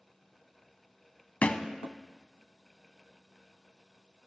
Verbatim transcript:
(no speech)